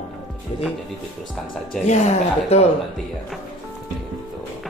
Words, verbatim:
Jadi, jadi diteruskan saja ya, ya sampai akhir tahun nanti ya. Gitu.